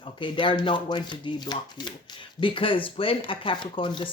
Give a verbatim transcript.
Okay, they're not going to de-block you, because when a Capricorn decides